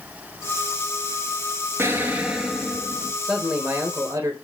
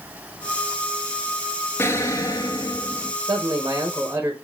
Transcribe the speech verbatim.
Suddenly my uncle uttered